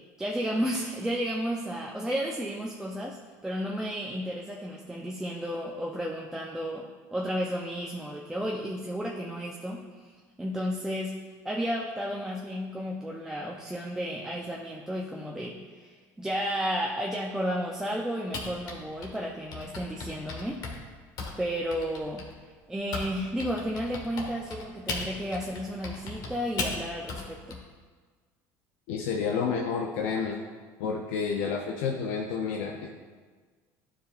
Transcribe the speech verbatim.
ya llegamos, ya llegamos a, o sea, ya decidimos cosas, pero no me interesa que me estén diciendo o preguntando otra vez lo mismo, de que, oye, ¿segura que no esto? Entonces, había optado más bien como por la opción de aislamiento y como de, ya, ya acordamos algo y mejor no voy para que no estén diciéndome, pero, eh, digo, al final de cuentas, yo creo que tendré que hacerles una visita y hablar al respecto. Y sería lo mejor, créeme, porque ya la fecha de tu evento, mira,